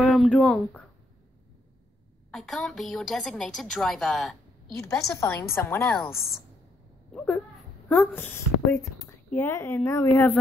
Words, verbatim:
I'm drunk. I can't be your designated driver. You'd better find someone else. Okay. Huh? Wait. Yeah, and now we have a